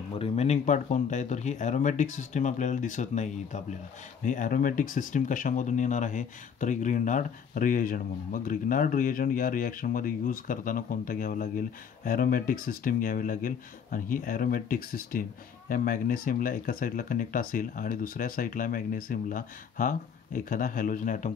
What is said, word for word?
मग remaining part कोणता आहे तर ही ॲरोमॅटिक सिस्टीम आपल्याला दिसत नाही इथं आपल्याला. ही ॲरोमॅटिक सिस्टीम कशामधून येणार आहे तर ग्रिग्नार्ड रिएजंट म्हणून. मग ग्रिग्नार्ड रिएजंट या रिॲक्शनमध्ये यूज करताना कोणता घ्यावा लागेल ॲरोमॅटिक सिस्टीम घ्यावी लागेल. आणि ही ॲरोमॅटिक सिस्टीम या मॅग्नेशियमला एका साईडला कनेक्ट असेल आणि दुसऱ्या साईडला मॅग्नेशियमला हा एखादा हॅलोजन ॲटम